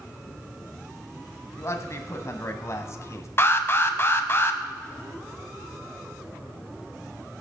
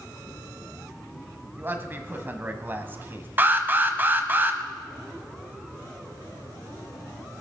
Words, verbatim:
You ought to be put under a glass case.